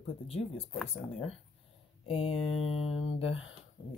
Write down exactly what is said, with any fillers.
Put the Juvia's Place in there. And let me